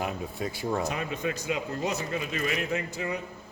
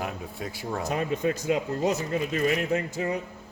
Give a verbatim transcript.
Time to fix her up. Time to fix it up. We wasn't going to do anything to it.